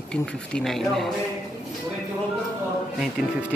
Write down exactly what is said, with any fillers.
nineteen fifty-nine. nineteen fifty